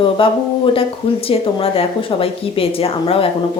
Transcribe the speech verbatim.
তো বাবু ওটা খুলছে, তোমরা দেখো সবাই কি পেয়েছে, আমরাও এখনো